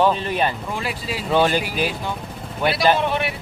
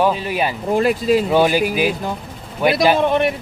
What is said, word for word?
Rilo yan. Rolex din. Rolex din. No? White,